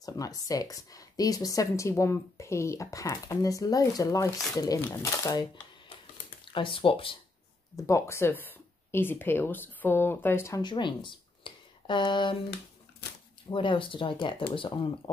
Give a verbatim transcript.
something like six. These were seventy-one p a pack, and there's loads of life still in them. So I swapped the box of Easy Peels for those tangerines. Um, what else did I get that was on